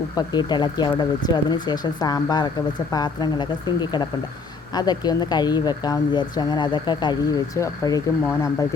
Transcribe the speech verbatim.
ഉപ്പൊക്കെ ഇട്ട് ഇളക്കി അവിടെ വെച്ചു. അതിനുശേഷം സാമ്പാറൊക്കെ വെച്ച പാത്രങ്ങളൊക്കെ സിങ്കി കിടപ്പുണ്ട്, അതൊക്കെ ഒന്ന് കഴുകി വെക്കാമെന്ന് വിചാരിച്ചു. അങ്ങനെ അതൊക്കെ കഴുകി വെച്ചു. അപ്പോഴേക്കും മോൻ അമ്പലത്തിൽ